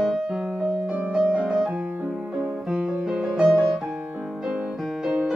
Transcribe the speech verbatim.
(no speech)